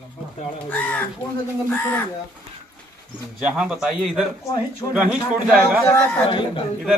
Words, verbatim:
कौन सा जंगल में छोड़ा गया? जहाँ बताइए इधर कहीं छूट जाएगा, इधर